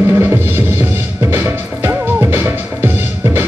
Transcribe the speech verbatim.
(no speech)